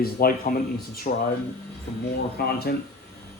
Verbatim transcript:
Please like, comment, and subscribe for more content.